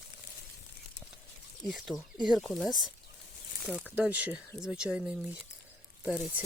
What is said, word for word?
І хто? І Геркулес. Так, далі звичайний мій перець